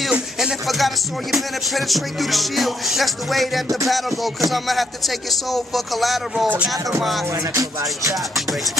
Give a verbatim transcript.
And if I got a sword, you better penetrate through the shield. That's the way that the battle go, cause I'ma have to take your soul for collateral. Anathema.